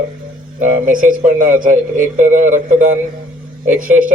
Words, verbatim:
Message पण जाईल. एक तर रक्तदान एक श्रेष्ठ